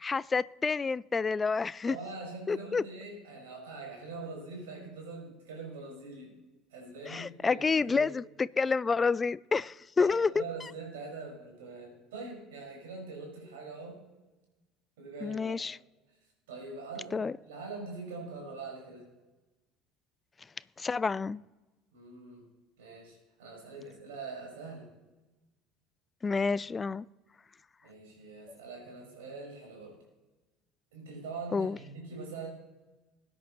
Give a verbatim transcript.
حسدتني انت دلوقتي. اه عشان انت قلت ايه انا آه عشان انا برازيل فاكيد لازم تتكلم برازيلي. اسباني اكيد برتغالي. لازم تتكلم برازيلي. اللغه الرسميه بتاعتها البرتغال. طيب يعني كده انت غلطت في حاجه اهو. خدي بالك بقى. ماشي. طيب عارفه طيب. العالم ده فيه كام قاره بقى على كده؟ سبعة. امم ماشي انا بسالك اسئله سهله. ماشي اه. ماشي اسالك انا سؤال حلو برضه. انت اللي طبعا قول. هديكي مثلا